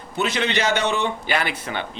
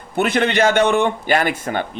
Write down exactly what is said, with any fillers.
పురుషుల విజేత ఎవరు? Jannik sinner.